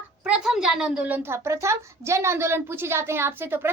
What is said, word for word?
प्रथम जन आंदोलन था। प्रथम जन आंदोलन पूछे जाते हैं आपसे तो